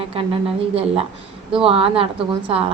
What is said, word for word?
കണ്ടിട്ടുണ്ടായിരുന്നു. ഇതല്ല, ഇത് വാ നടത്തുന്ന സാറാണ്.